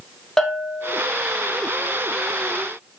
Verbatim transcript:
(no speech)